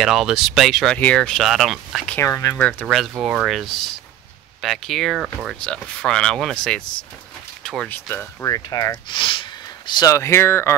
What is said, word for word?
Got all this space right here, so I don't, I can't remember if the reservoir is back here or it's up front. I want to say it's towards the rear tire. So here are